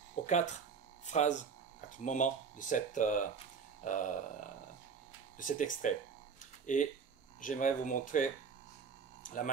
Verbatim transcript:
aux quatre phrases, quatre moments de, cette, euh, euh, de cet extrait. Et j'aimerais vous montrer